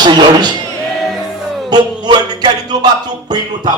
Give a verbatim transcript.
àṣeyọrí. Gbogbo ẹnikẹ́ni tó bá tún pinnu tàbí